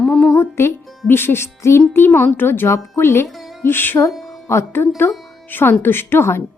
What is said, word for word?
মুহূর্তে বিশেষ তিনটি মন্ত্র জপ করলে ঈশ্বর অত্যন্ত সন্তুষ্ট হন।